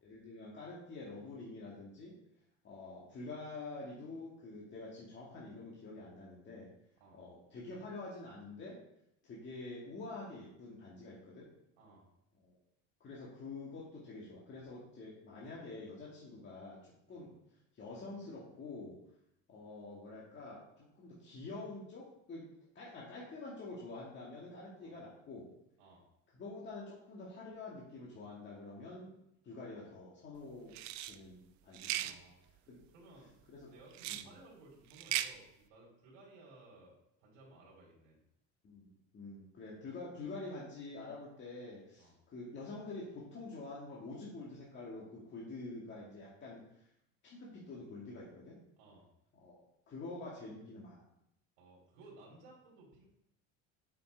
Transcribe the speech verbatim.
예를 들면 까르띠에 러브링이라든지 어 불가리도 그 내가 지금 정확한 이름은 기억이 안 나는데 어, 어 되게 화려하진 않은데 되게 우아하게 예쁜 반지가 있거든. 어, 그래서 그것도 되게 좋아. 그래서 이제 만약에 여자친구가 조금 여성스럽고 어 뭐랄까 조금 더 귀여운 쪽을 깔, 아, 깔끔한 쪽을 좋아한다면 까르띠에가 어, 낫고 어. 그거보다는 조금 더 화려한 느낌을 좋아한다 그러면 불가리가 더 선호되는 반지긴 해. 아, 그, 그러면 그래서 내 여자친구 좀 음, 화려한 걸 좀 선호해서 나는 불가리아 반지 한번 알아봐야겠네. 음, 음, 그래. 불가, 불가리 반지 알아볼 때, 어, 그 여성들이 보통 좋아하는 건 로즈 골드 색깔로 그 골드가 이제 약간 핑크빛 도는 골드가 있거든? 어, 어, 그거가 제일 인기는 많아. 어, 그거 남자 것도 핑,